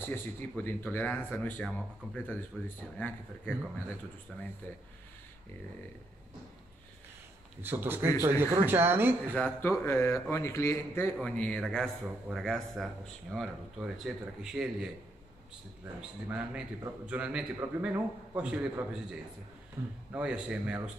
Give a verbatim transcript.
qualsiasi tipo di intolleranza noi siamo a completa disposizione, anche perché, come ha detto giustamente eh, il sottoscritto Elio Crociani, esatto, eh, ogni cliente, ogni ragazzo o ragazza o signora, dottore eccetera, che sceglie settimanalmente, giornalmente il proprio menù, può scegliere le proprie esigenze. Noi assieme allo